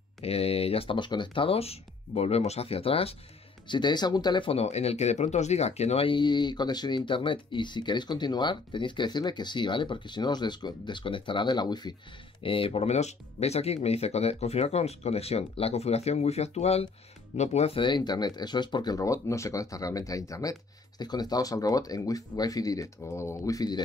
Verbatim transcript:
Eh, ya estamos conectados. Volvemos hacia atrás. Si tenéis algún teléfono en el que de pronto os diga que no hay conexión a internet y si queréis continuar, tenéis que decirle que sí, ¿vale? Porque si no os desco desconectará de la wifi. Eh, por lo menos, veis aquí, me dice configurar con conexión. La configuración wifi actual no puede acceder a internet. Eso es porque el robot no se conecta realmente a internet. Estáis conectados al robot en wifi direct o wifi direct.